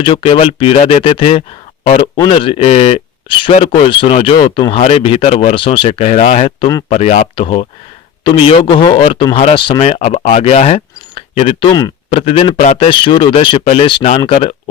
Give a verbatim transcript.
जो केवल पीड़ा देते थे, और उन स्वर को सुनो जो तुम्हारे भीतर वर्षों से कह रहा है तुम पर्याप्त हो, तुम योग्य हो और तुम्हारा समय अब आ गया है। यदि तुम प्रतिदिन प्रातः सूर्य उदय से पहले स्नान कर